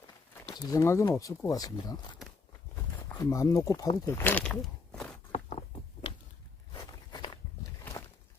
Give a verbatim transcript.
제 생각에는 없을 것 같습니다. 마음 놓고 파도 될 것 같아요.